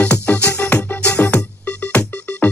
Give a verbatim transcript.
(no speech)